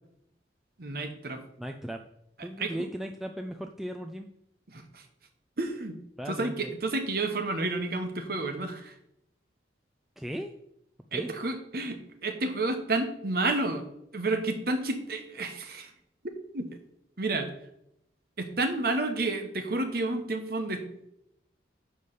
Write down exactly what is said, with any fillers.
Night Trap. Night Trap. ¿Tú crees que Night Trap es mejor que Armor Gym? Tú sabes, que, tú sabes que yo de forma no irónica amo este juego, ¿verdad? ¿Qué? Okay. Este, juego, este juego es tan malo, pero es que es tan chiste. Mira, es tan malo que te juro que hubo un tiempo donde